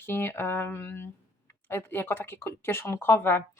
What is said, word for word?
książki jako takie kieszonkowe